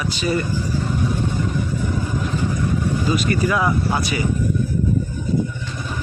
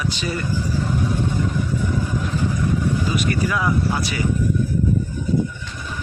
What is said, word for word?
আছে দুষ্কৃতীরা আছে।